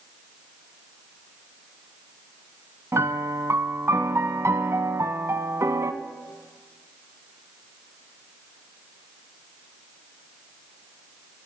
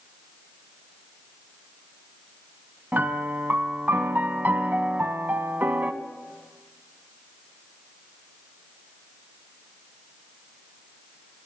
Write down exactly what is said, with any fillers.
(no speech)